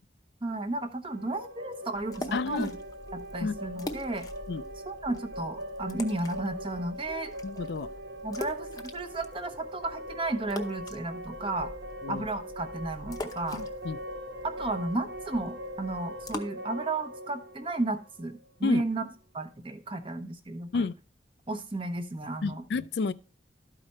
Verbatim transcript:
はい、なんか例えばドライフルーツとかよくその糖分あだったあ、うん、りするので、うん。そういうのはちょっとあの意味がなくなっちゃうので、なるほど。まあドライフルーツだったら砂糖が入ってないドライフルーツを選ぶとか、うん。油を使ってないものとか、うん。あとはあのナッツもあのそういう油を使ってないナッツ、うん。無塩ナッツとかって書いてあるんですけれども、うん。おすすめですね。あのナッツも